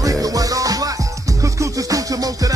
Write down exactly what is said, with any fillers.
Most of